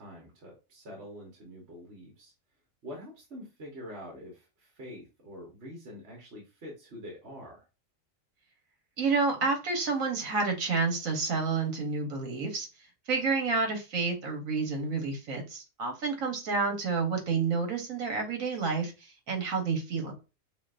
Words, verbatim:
time to settle into new beliefs, what helps them figure out if faith or reason actually fits who they are? You know, after someone's had a chance to settle into new beliefs, figuring out if faith or reason really fits often comes down to what they notice in their everyday life and how they feel.